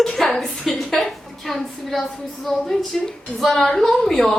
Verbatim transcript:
kendisiyle. Kendisi biraz huysuz olduğu için zararlı olmuyor.